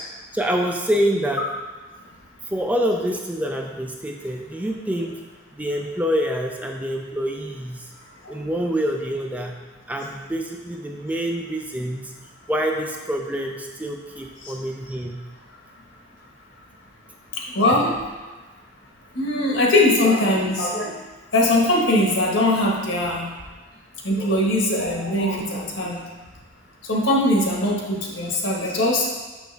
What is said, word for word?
So I was saying that for all of these things that have been stated, do you think the employers and the employees, in one way or the other, are basically the main reasons why these problems still keep coming in? Well, mm, I think sometimes there are some companies that don't have their employees' uh, benefits at hand. Some companies are not good to their staff. They just